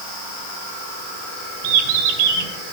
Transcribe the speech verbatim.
(no speech)